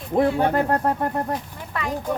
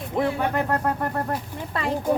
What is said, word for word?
อุ้ยไปไปไปไปไปไปไม่ไป